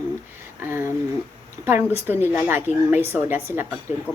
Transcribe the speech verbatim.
um, parang gusto nila laging may soda sila pag tuwing